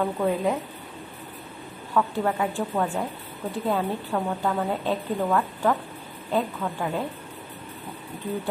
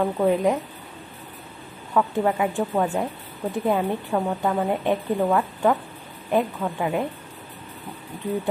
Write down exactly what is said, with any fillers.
গৰম কৰিলে শক্তি বা কাৰ্য পোৱা যায় গতিকে আমি ক্ষমতা মানে এক কিলোৱাটক এক ঘণ্টাৰে দুইটা